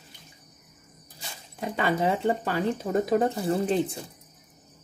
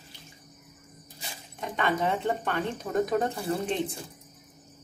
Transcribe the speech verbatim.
त्या तांदळातलं पाणी थोडं थोडं घालून घ्यायचं.